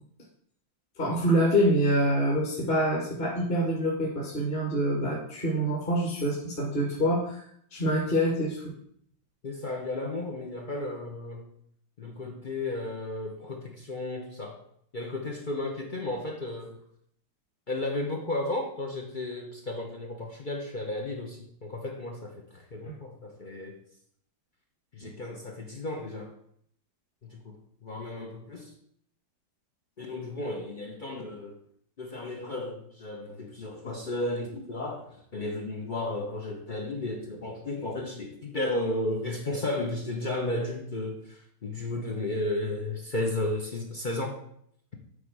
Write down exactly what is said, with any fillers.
Enfin, vous l'avez, mais euh, c'est pas, c'est pas hyper développé, quoi, ce lien de bah, tu es mon enfant, je suis responsable de toi, je m'inquiète et tout. C'est ça, il y a l'amour, mais il n'y a pas le, le côté euh, protection, tout ça. Il y a le côté je peux m'inquiéter, mais en fait, euh, elle l'avait beaucoup avant, quand j'étais... Parce qu'avant de venir au Portugal, je suis allé à Lille aussi. Donc en fait, moi, ça fait très longtemps. Ça fait, j'ai quinze ça fait dix ans déjà, du coup, voire même un peu plus. Et donc, du coup, bon, il y a eu le temps de, de faire mes preuves. J'ai habité plusieurs fois seul, et cetera. Elle est venue me voir euh, quand j'habitais à Lille et elle s'est rendue compte qu'en fait, j'étais hyper euh, responsable et que j'étais déjà un adulte euh, du haut de mes euh, seize, euh, seize ans.